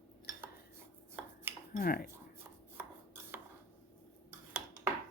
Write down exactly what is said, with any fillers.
All right.